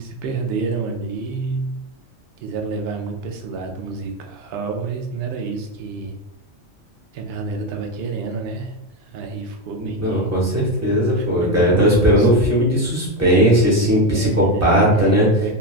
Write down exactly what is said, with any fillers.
se perderam ali, quiseram levar muito para esse lado musical, mas não era isso que, que a galera tava querendo, né? Aí ficou meio... Não, com certeza, pô. A galera tava esperando um filme de suspense, assim, psicopata, né?